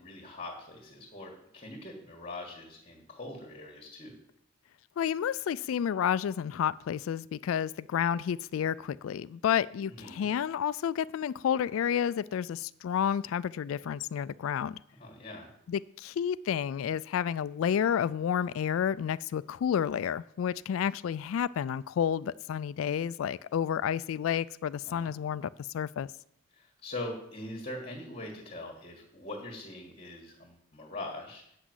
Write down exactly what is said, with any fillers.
really hot places, or can you get mirages in colder areas too? Well, you mostly see mirages in hot places because the ground heats the air quickly, but you Hmm. can also get them in colder areas if there's a strong temperature difference near the ground. Oh, yeah. The key thing is having a layer of warm air next to a cooler layer, which can actually happen on cold but sunny days, like over icy lakes where the sun has Uh-huh. warmed up the surface. So, is there any way to tell if what you're seeing is a mirage